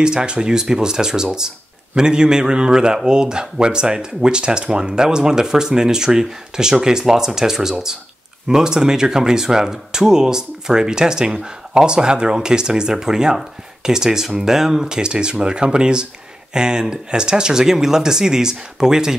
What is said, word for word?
to actually use people's test results. Many of you may remember that old website, Which Test Won. That was one of the first in the industry to showcase lots of test results. Most of the major companies who have tools for A B testing also have their own case studies they're putting out. Case studies from them, case studies from other companies. And as testers, again, we love to see these, but we have to